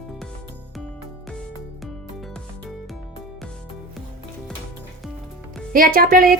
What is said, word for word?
याची आपल्याला एक